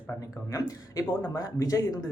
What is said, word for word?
பண்ணிக்கோங்க. இப்போ நம்ம விஜய் இருந்து